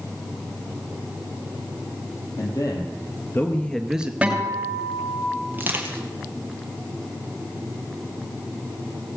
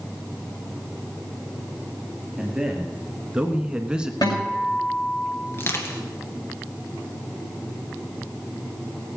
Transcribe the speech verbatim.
And then, though he had visited